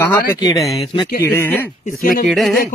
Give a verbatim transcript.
कहाँ पे कीड़े हैं? इसमें कीड़े हैं, इसमें कीड़े हैं।